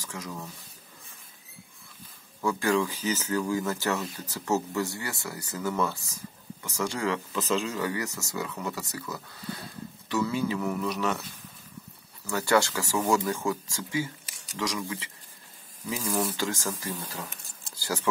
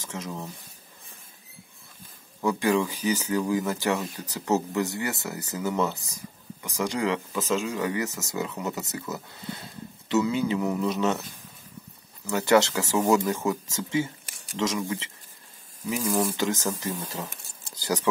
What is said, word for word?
Скажу вам. Во-первых, если вы натягиваете цепок без веса, если нема пассажира, пассажира веса сверху мотоцикла, то минимум нужна натяжка, свободный ход цепи должен быть минимум три сантиметра. Сейчас